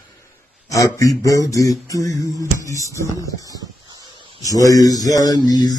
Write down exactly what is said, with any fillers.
Happy birthday to you, distance. Joyeux anniversaire.